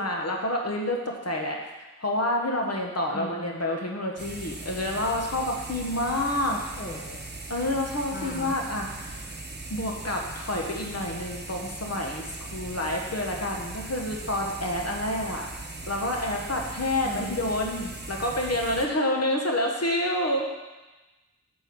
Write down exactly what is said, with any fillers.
เราก็แบบเอ้ยเริ่มตกใจแหละเพราะว่าที่เรามาเรียนต่อเรามาเรียนไบโอเทคโนโลยีเออเราชอบวัคซีนมากเออเราชอบวัคซีนมากอ่ะบวกกับถอยไปอีกหน่อยนึงตรงสมัยสคูลไลฟ์ด้วยละกันก็คือตอนแอดอันแรกอะเราก็แอดตัดแพทย์มหิดลแล้วก็ไปเรียนมาได้เทอมนึงเสร็จแล้วซิ่ว